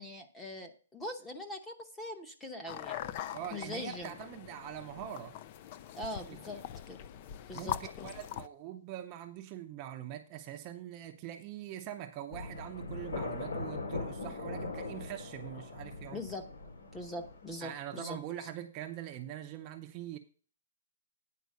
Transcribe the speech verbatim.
يعني آآ جزء منها كده، بس هي مش كده أوي يعني، آه، مش لإن زي هي الgym. بتعتمد على مهارة. آه بالضبط كده، بالضبط ممكن كده. ولد موهوب ما عندوش المعلومات أساسًا، تلاقيه سمكة، وواحد عنده كل المعلومات والطرق الصح، ولكن تلاقيه مخشب مش عارف يعوم. بالضبط، بالضبط، أ بالضبط، أنا طبعًا بالضبط. باقول لحضرتك الكلام ده لإن أنا الgym عندي فيه